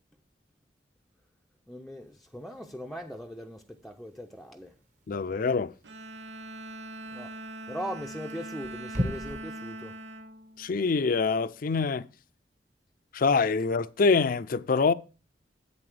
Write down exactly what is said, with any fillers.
Non mi, secondo me non sono mai andato a vedere uno spettacolo teatrale. Davvero? No, però mi sarebbe piaciuto, mi sarebbe sempre piaciuto. Sì, alla fine, sai, è divertente, però